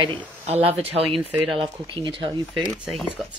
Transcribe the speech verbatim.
I love Italian food. I love cooking Italian food. So he's got